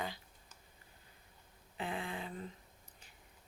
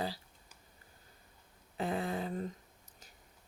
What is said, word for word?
um,